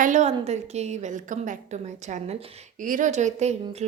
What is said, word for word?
Hello అందరికీ welcome back to my channel. ఈరోజైతే ఇంట్లో